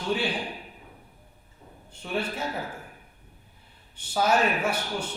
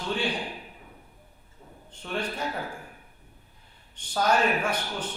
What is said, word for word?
सूर्य है, सूरज क्या करते हैं? सारे रस को